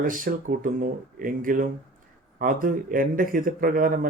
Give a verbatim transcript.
അലശൽ കൂട്ടുന്നു, എങ്കിലും അത് എൻ്റെ ഹിതപ്രകാരമല്ല